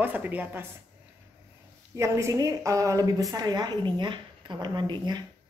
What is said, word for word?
satu di atas. Yang di sini uh, lebih besar ya ininya, kamar mandinya.